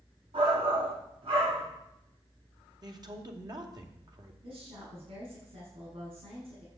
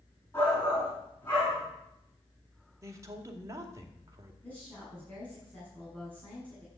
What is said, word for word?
They've told him nothing. This shot was very successful both scientific